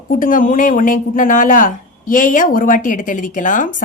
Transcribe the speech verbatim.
கூட்டுங்க. மூணையும் ஒன்னையும் கூட்டினா நாலா. ஏய ஒரு வாட்டி எடுத்து எழுதிக்கலாம்.